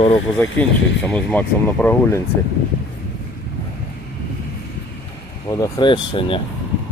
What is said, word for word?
Року закінчується, ми з Максом на прогулянці, водохрещення.